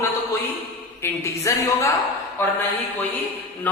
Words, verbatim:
तो कोई इंटीजर ही होगा और न ही कोई